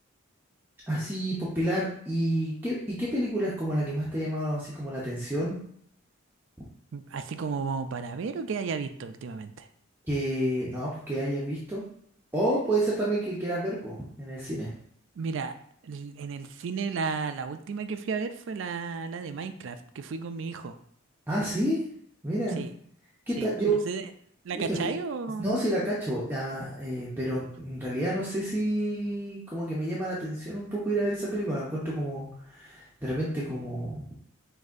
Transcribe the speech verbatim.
Así, popular. ¿Y qué, y qué película es como la que más te ha llamado así como la atención? Así como para ver o que haya visto últimamente. Que no, pues, que hayas visto. O puede ser también que quieras ver po, en el cine. Mira, l- en el cine la, la última que fui a ver fue la, la de Minecraft, que fui con mi hijo. Ah, sí, mira. Sí, ¿Qué tal? sí, no Yo, sé, ¿la pucha, cachai o...? no, si la cacho, ah, eh, pero en realidad no sé si como que me llama la atención un poco ir a ver esa película. La encuentro como, de repente como